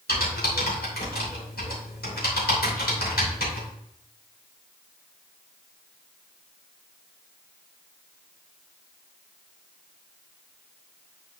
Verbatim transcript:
(no speech)